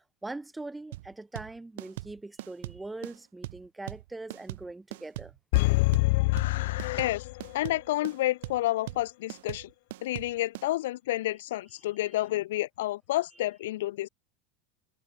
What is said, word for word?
One story at a time, we'll keep exploring worlds, meeting characters, and growing together. Yes, and I can't wait for our first discussion. Reading A Thousand Splendid Suns together will be our first step into this.